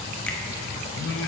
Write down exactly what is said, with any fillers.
(no speech)